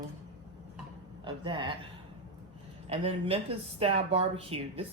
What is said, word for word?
of that. And then Memphis Style Barbecue. This